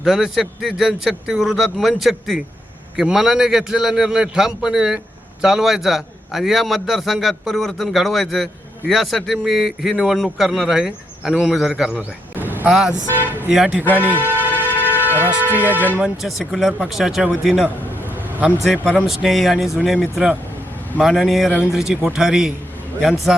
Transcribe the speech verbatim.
धनशक्ती जनशक्ती विरोधात मनशक्ती की मनाने घेतलेला निर्णय ठामपणे चालवायचा आणि या मतदारसंघात परिवर्तन घडवायचं यासाठी मी ही निवडणूक करणार आहे आणि उमेदवारी करणार आहे। आज या ठिकाणी राष्ट्रीय जनमंच सेक्युलर पक्षाच्या वतीनं आमचे परमस्नेही आणि जुने मित्र माननीय रवींद्रजी कोठारी यांचा